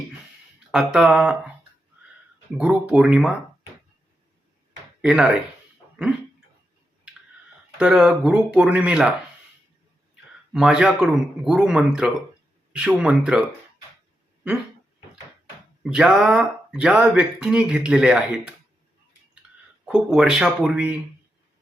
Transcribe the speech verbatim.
आता गुरुपौर्णिमा येणार आहे, तर गुरुपौर्णिमेला माझ्याकडून गुरुमंत्र, शिवमंत्र ज्या ज्या व्यक्तीने घेतलेले आहेत, खूप वर्षापूर्वी